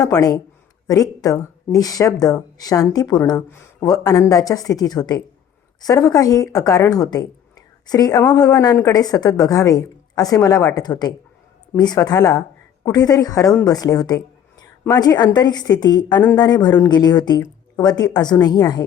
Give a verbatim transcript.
पूर्णपणे रिक्त, निशब्द, शांतीपूर्ण व आनंदाच्या स्थितीत होते. सर्व काही अकारण होते. श्री अंबाभगवानांकडे सतत बघावे असे मला वाटत होते. मी स्वतःला कुठेतरी हरवून बसले होते. माझी आंतरिक स्थिती आनंदाने भरून गेली होती व ती अजूनही आहे.